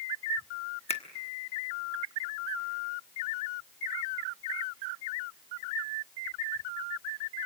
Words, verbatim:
(no speech)